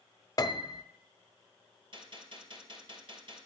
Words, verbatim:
(no speech)